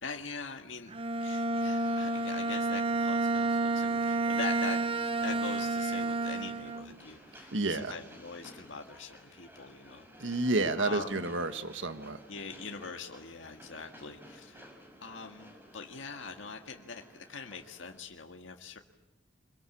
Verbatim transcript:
That yeah, I mean, yeah, I, gu- I guess that can cause conflicts. I mean, but that that that goes to say with any neighborhood, you some Yeah. type of noise could bother certain people, you know. Yeah, that is Um, universal somewhat. yeah, universal, yeah, exactly. Um, but yeah, no, I get that. That kind of makes sense, you know, when you have certain